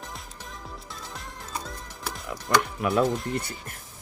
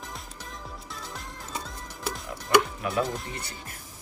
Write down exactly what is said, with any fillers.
அப்பா நல்லா ஊற்றிக்கிச்சு.